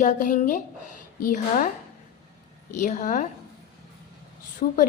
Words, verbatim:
क्या कहेंगे, यह यह सुपर